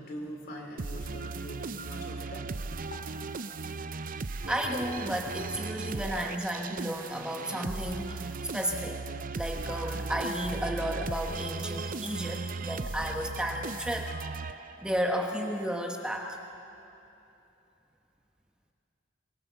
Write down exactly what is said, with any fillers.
Do I do, but it's usually when I'm trying to learn about something specific. Like um, I read a lot about ancient Egypt when I was planning a trip there a few years back.